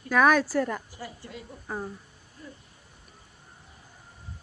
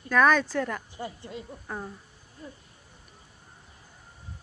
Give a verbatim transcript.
ഞാൻ അയച്ചു തരാം. ആ